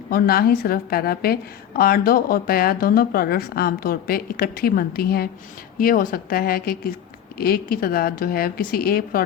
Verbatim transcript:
और ना ही सिर्फ पैरा पे। आर्डो और पया दोनों प्रोडक्ट्स आमतौर पे इकट्ठी बनती हैं। ये हो सकता है कि एक की तादाद जो है किसी एक